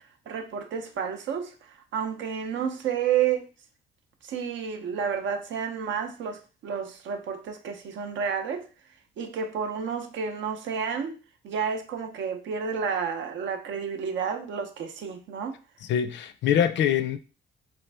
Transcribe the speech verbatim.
reportes falsos, aunque no sé si la verdad sean más los, los reportes que sí son reales y que por unos que no sean, ya es como que pierde la, la credibilidad los que sí, ¿no? Sí, mira que